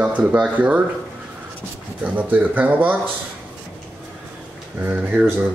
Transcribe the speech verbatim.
Out to the backyard, got an updated panel box, and here's a